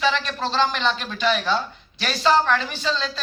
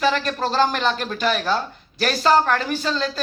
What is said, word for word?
तरह के प्रोग्राम में लाके बिठाएगा। जैसा आप एडमिशन लेते